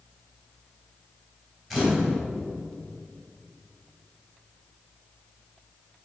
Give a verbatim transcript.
(no speech)